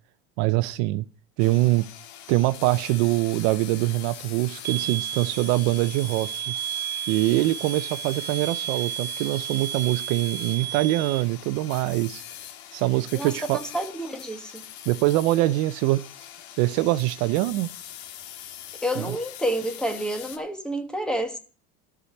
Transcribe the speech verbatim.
Mas assim, tem um, tem uma parte do, da vida do Renato Russo que ele se distanciou da banda de rock. E ele começou a fazer carreira solo, tanto que lançou muita música em, em italiano e tudo mais. Essa música Nossa, que eu te falo. Eu não sabia disso. Depois dá uma olhadinha se você. Você gosta de italiano? Eu não entendo italiano, mas me interessa.